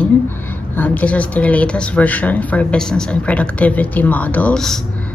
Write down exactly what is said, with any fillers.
Um, this is the latest version for business and productivity models.